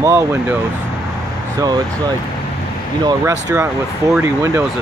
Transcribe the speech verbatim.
Small windows. So it's like, you know, a restaurant with forty windows